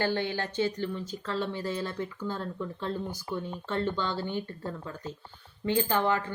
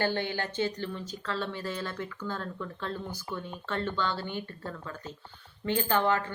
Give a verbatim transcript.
కళ్ళల్లో ఇలా చేతులు ముంచి కళ్ళ మీద ఇలా పెట్టుకున్నారనుకోండి, కళ్ళు మూసుకొని కళ్ళు బాగా నీట్గా కనపడతాయి. మిగతా వాటర్